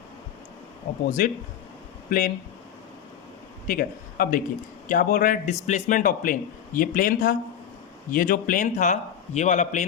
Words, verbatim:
Opposite plane. ठीक है, अब देखिए क्या बोल रहा है, डिस्प्लेसमेंट ऑफ प्लेन। ये प्लेन था, ये जो प्लेन था, ये वाला प्लेन